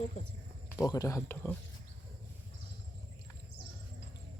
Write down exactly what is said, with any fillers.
পকেটে হাত ঢোকাও।